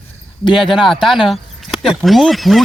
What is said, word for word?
બે જણા હતા ને તે ભૂ ભૂ